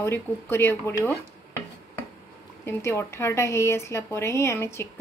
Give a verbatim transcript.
आउरी कुक करिया पड़ियो। एमती अठाटा हे आसला परे ही आमे चिकन